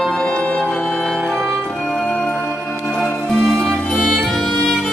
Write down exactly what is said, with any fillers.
(no speech)